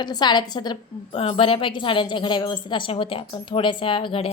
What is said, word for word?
साड्या तशा तर बऱ्यापैकी साड्यांच्या घड्या व्यवस्थित अशा होत्या, पण थोड्याशा घड्या